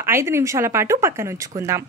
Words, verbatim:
ఐదు నిమిషాల పాటు పక్కన ఉంచుకుందాం.